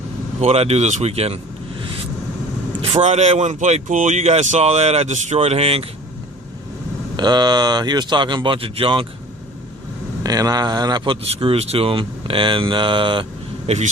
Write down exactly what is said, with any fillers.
what I do this weekend. Friday I went and played pool. You guys saw that. I destroyed Hank. Uh, he was talking a bunch of junk, and I and I put the screws to him. And uh, if you